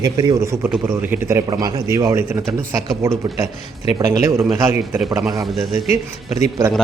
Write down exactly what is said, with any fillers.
மிகப்பெரிய ஒரு super duper ஒரு ஹிட் திரைப்படமாக தீபாவளி தினத்தன்று சக்கப்போடு விட்ட திரைப்படங்களே ஒரு மெகா ஹிட் திரைப்படமாக அமைந்ததுக்கு பிரதீப் ரங்கராஜ்